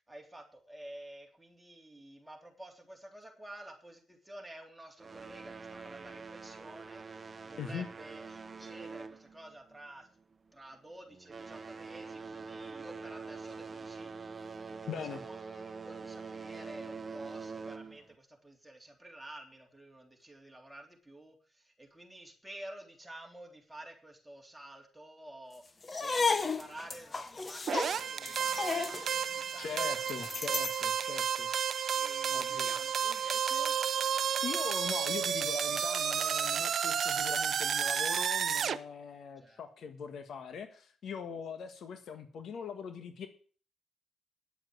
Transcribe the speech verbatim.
Hai fatto. E quindi mi ha proposto questa cosa qua. La posizione è un nostro collega che sta facendo la riflessione. Mhm. Dovrebbe succedere questa cosa tra, tra dodici e diciotto mesi. Quindi io per adesso devo sì. Bene. Diciamo, devo sapere un po' se veramente questa posizione si aprirà, almeno che lui non decida di lavorare di più. E quindi spero, diciamo, di fare questo salto per imparare il macchinario. Certo, certo, certo. E Ovvio. vediamo, tu invece? Io no, io ti dico la verità, non è, non è questo sicuramente il mio lavoro, non è ciò Certo. che vorrei fare. Io adesso questo è un pochino un lavoro di ripiego